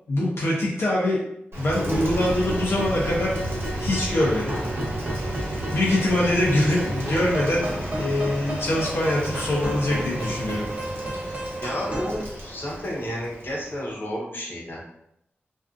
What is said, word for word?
Bu pratikte abi ben uyguladığını bu zamana kadar hiç görmedim. Büyük ihtimalle de görmeden e, çalışma hayatım sonlanacak diye düşünüyorum. Ya o zaten yani gerçekten zor bir şeyden.